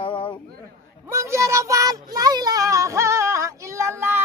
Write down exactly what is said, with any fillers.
Mam Jaara Faal la ilaha illallah